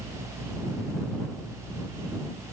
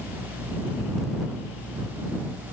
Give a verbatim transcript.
(no speech)